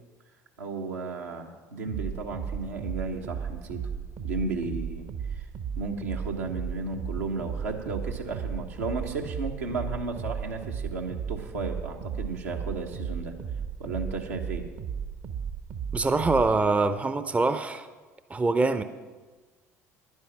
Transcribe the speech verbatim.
او ديمبلي طبعا في نهائي جاي، صح نسيته، ديمبلي ممكن ياخدها من منهم كلهم لو خد لو كسب اخر ماتش. لو ما كسبش ممكن بقى محمد صلاح ينافس يبقى من التوب فايف. اعتقد مش هياخدها السيزون ده، ولا انت شايف ايه؟ بصراحة محمد صلاح هو جامد